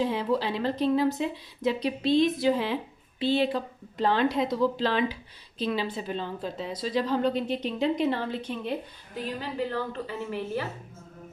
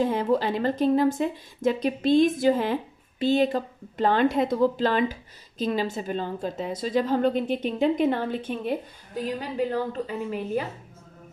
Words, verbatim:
हैं वो animal kingdom से, जबकि पीस जो हैं, पी एक प्लांट है तो वो प्लांट किंगडम से बिलोंग करता है। सो so, जब हम लोग इनके किंगडम के नाम लिखेंगे तो ह्यूमन बिलोंग टू एनिमेलिया,